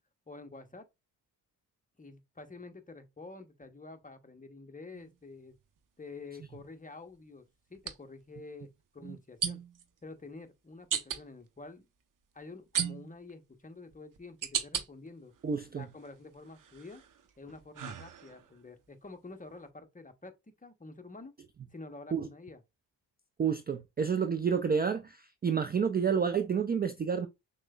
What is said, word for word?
o en WhatsApp y fácilmente te responde, te ayuda para aprender inglés, te, te Sí, corrige audios, sí, te corrige pronunciación, pero tener una aplicación en la cual hay un, como una I A escuchándote todo el tiempo y te está respondiendo justo. la conversación de forma fluida, es una forma rápida de aprender. Es como que uno se ahorra la parte de la práctica con un ser humano, sino lo habla con Justo. una I A. Justo. Eso es lo que quiero crear. Imagino que ya lo hay. Tengo que investigar